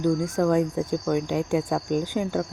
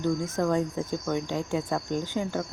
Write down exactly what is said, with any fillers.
दोन्ही सव्वा इंचाचे पॉईंट आहे त्याचा आपल्याला सेंटर